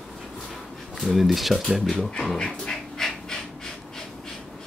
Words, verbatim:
And then discharge there below. Oh.